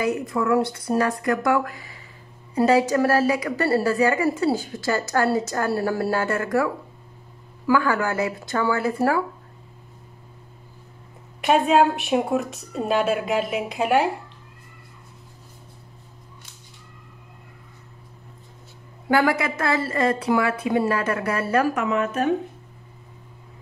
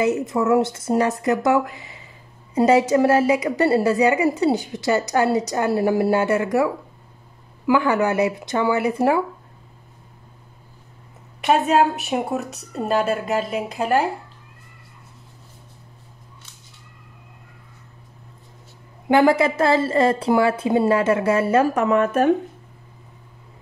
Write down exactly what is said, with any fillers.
ፎሮን ውስጥ ስናስገባው እንዳይጨመላለቅብን እንደዚህ አድርገን ትንሽ ብቻ ጫን ጫን ነው የምናደርገው መሐሏ ላይ ብቻ ማለት ነው ከዚያም ሽንኩርት እናደርጋለን ከላይ በመቀጠል ቲማቲም እናደርጋለን طماطم